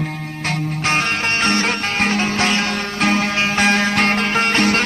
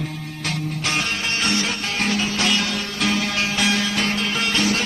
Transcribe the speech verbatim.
(no speech)